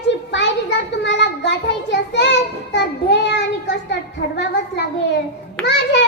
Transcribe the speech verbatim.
पायरी जर तुम्हाला गाठायची असेल तर ध्येय आणि कष्ट ठरवावंच लागेल. माझ्या